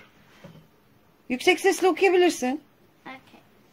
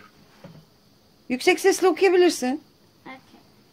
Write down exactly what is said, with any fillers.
Yüksek sesle okuyabilirsin. Okay.